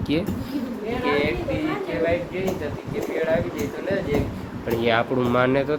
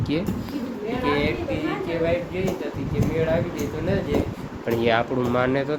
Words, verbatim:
કે એક દી કે વાઈટ જોઈ તો કે મેળ આવી જાય તો ન જાય, પણ એ આપણું માને તો